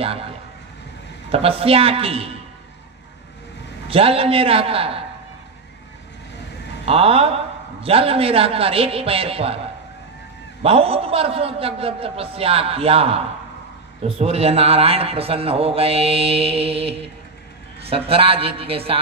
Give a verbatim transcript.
आ गया, तपस्या की, जल में रहकर और जल में रहकर एक पैर पर बहुत वर्षों तक जब तपस्या किया तो सूर्य नारायण प्रसन्न हो गए। सत्राजित के साथ